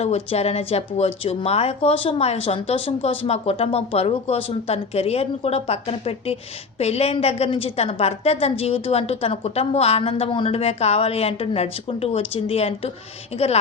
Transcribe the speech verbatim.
వచ్చారని చెప్పవచ్చు. మా కోసం, మా సంతోషం కోసం, మా కుటుంబం పరువు కోసం తన కెరియర్ని కూడా పక్కన పెట్టి పెళ్ళైన దగ్గర నుంచి తన భర్తే తన జీవితం అంటూ తన కుటుంబం ఆనందంగా ఉండడమే కావాలి అంటూ నడుచుకుంటూ వచ్చింది అంటూ ఇంకా